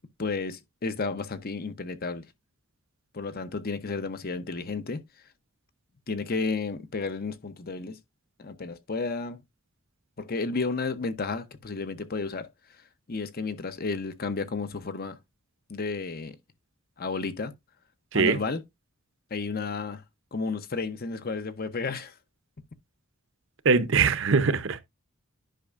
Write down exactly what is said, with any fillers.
pues está bastante impenetrable. Por lo tanto, tiene que ser demasiado inteligente. Tiene que pegarle en los puntos débiles apenas pueda. Porque él vio una ventaja que posiblemente puede usar. Y es que mientras él cambia como su forma de a bolita a Sí. normal, hay una como unos frames en los cuales se puede pegar. Eh,